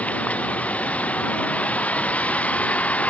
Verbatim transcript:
(no speech)